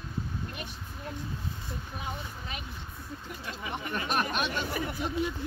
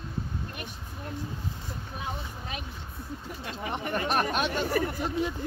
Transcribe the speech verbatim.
Rechts rum, so Klaus rechts. Das funktioniert nicht.